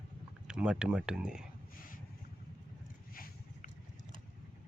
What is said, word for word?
మట్టి మట్టి ఉంది.